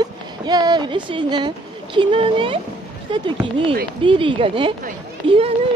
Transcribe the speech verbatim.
いやー嬉しいね。昨日ね来た時にリリーがね、はい、言わない